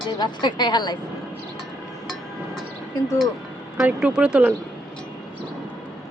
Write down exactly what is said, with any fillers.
যে ভাতটা খাই হালাই কিন্তু আর একটু উপরে তোলান